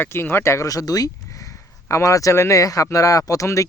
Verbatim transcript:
king hot এগারোশো দুই আমার চ্যানেলে আপনারা প্রথম দিক